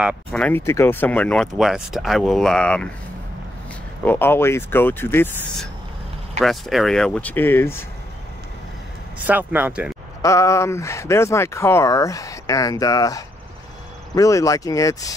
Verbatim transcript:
Uh, when I need to go somewhere northwest, I will, um, I will always go to this rest area, which is South Mountain. Um, there's my car, and uh, really liking it.